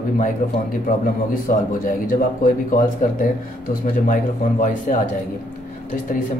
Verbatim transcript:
अभी माइक्रोफोन की प्रॉब्लम होगी सॉल्व हो जाएगी। जब आप कोई भी कॉल्स करते हैं तो उसमें जो माइक्रोफोन वॉइस से आ जाएगी। तो इस तरीके से